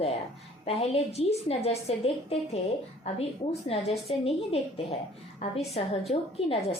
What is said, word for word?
गया। पहले जिस नजर से देखते थे अभी उस नजर से नहीं देखते हैं, अभी सहयोग की नजर